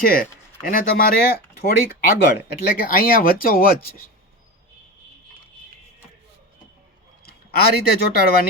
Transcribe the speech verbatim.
છે એને તમારે થોડીક આગળ એટલે કે અહીંયા વચ્ચોવચ્ચ આ રીતે ચોંટાડવાની